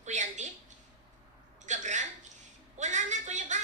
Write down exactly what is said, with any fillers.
Kuya Andy? Gabran? Wala na, Kuya Bal.